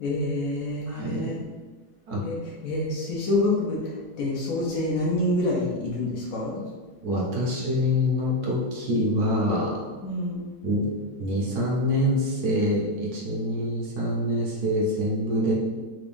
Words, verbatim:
ええ、あれ、あ、え、え、吹奏楽部って総勢何人ぐらいいるんですか？私の時は、うん。に、さんねん生、いち、に、さんねん生全部で